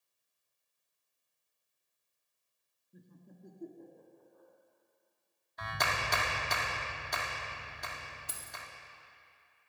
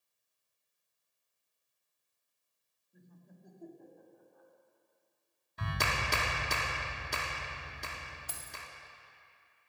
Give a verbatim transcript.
(no speech)